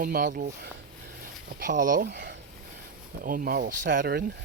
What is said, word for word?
own model Apollo, my own model Saturn,